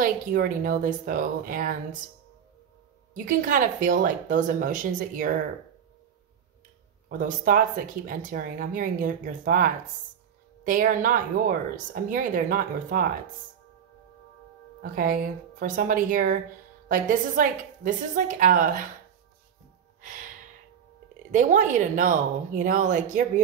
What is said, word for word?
Like, you already know this though, and you can kind of feel like those emotions that you're, or those thoughts that keep entering. I'm hearing your, your thoughts. They are not yours. I'm hearing they're not your thoughts. Okay, for somebody here, like this is like, this is like, uh, they want you to know, you know, like you're